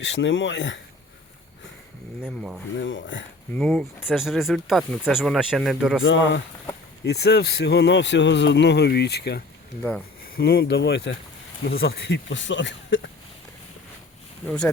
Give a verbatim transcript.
ж немає. Нема. Немає. Ну, це ж результат, ну це ж вона ще не доросла. Да. І це всього-навсього з одного вічка. Да. Ну, давайте назад її посадимо. Ну, вже